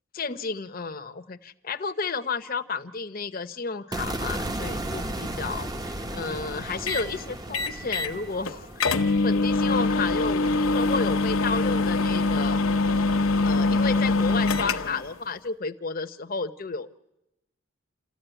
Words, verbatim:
现金，嗯，OK，Apple Pay 的话需要绑定那个信用卡嘛，所以就比较，嗯，还是有一些风险。如果本地信用卡又如果有被盗用的那个，呃，因为在国外刷卡的话，就回国的时候就有